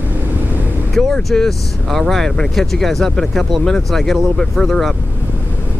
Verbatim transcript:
Gorgeous. All right, I'm going to catch you guys up in a couple of minutes and I get a little bit further up.